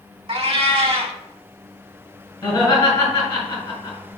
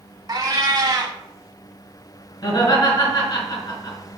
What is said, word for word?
(no speech)